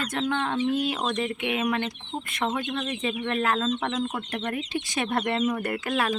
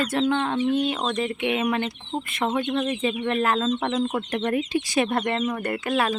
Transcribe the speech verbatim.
এর জন্য আমি ওদেরকে মানে খুব সহজভাবে যেভাবে লালন পালন করতে পারি ঠিক সেভাবে আমি ওদেরকে লালন